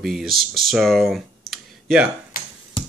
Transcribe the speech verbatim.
bees. So, yeah.